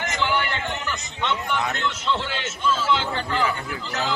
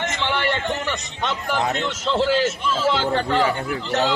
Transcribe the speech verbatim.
আপনার প্রিয় শহরে